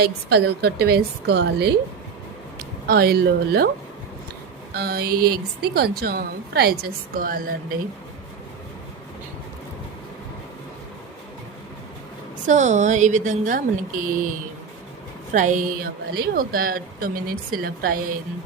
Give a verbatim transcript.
Eggs పగలకొట్టి వేసుకోవాలి ఆయిల్లో. ఈ ఎగ్స్ని కొంచెం ఫ్రై చేసుకోవాలండి. సో ఈ విధంగా మనకి ఫ్రై అవ్వాలి. ఒక టూ మినిట్స్ ఇలా ఫ్రై అయిన